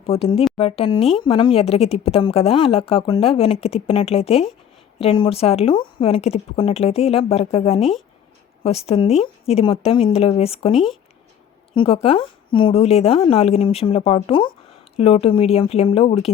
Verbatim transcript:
పోతుంది. బటన్ని మనం ఎదురుకి తిప్పుతాం కదా, అలా కాకుండా వెనక్కి తిప్పినట్లయితే రెండు మూడు సార్లు వెనక్కి తిప్పుకున్నట్లయితే ఇలా బరకగానే వస్తుంది. ఇది మొత్తం ఇందులో వేసుకొని ఇంకొక మూడు లేదా నాలుగు నిమిషంల పాటు లో టు మీడియం ఫ్లేమ్లో ఉడికి